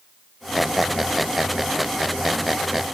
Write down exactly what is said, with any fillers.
(no speech)